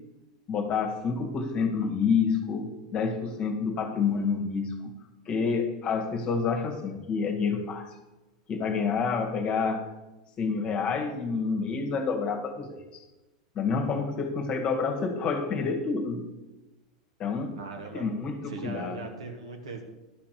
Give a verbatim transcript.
botar cinco por cento no risco, dez por cento do patrimônio no risco, porque as pessoas acham assim, que é dinheiro fácil, que vai ganhar, vai pegar cem mil reais e em um mês vai dobrar para duzentos. Da mesma forma que você consegue dobrar, você pode perder tudo. Então, Caramba, tem muito você cuidado. Já, já teve muita,